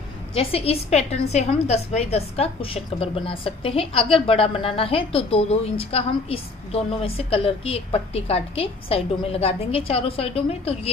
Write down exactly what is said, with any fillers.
जैसे इस पैटर्न से हम दस बाई दस का कुशन कवर बना सकते हैं। अगर बड़ा बनाना है तो दो दो इंच का हम इस दोनों में से कलर की एक पट्टी काट के साइडों में लगा देंगे, चारों साइडों में। तो ये